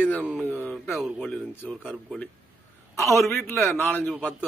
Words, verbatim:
ஒரு கோழி இருந்துச்சு, ஒரு கருப்பு கோழி. அவர் வீட்டுல நாலஞ்சு பத்து